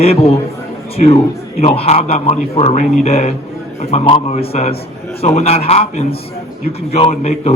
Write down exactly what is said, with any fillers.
able to, you know, have that money for a rainy day, like my mom always says. So when that happens, you can go and make those